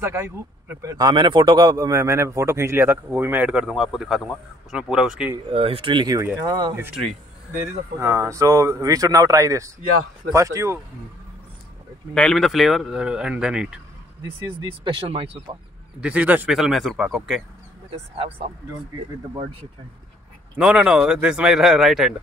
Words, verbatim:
हाँ मैंने फोटो का मैं, मैंने फोटो खींच लिया था, वो भी मैं ऐड कर दूंगा, आपको दिखा दूंगा। उसमें पूरा उसकी हिस्ट्री लिखी हुई है, हिस्ट्री। हाँ, so we should now try this. Yeah. First you tell me the flavor and then eat. This is the special Mysore pak. This is the special Mysore pak. Okay. Let us have some. Don't eat with the bird shit hand. No, no, no. This is my right hand.